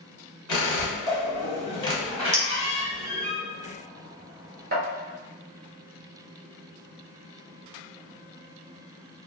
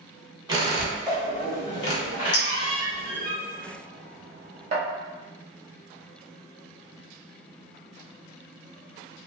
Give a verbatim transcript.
(no speech)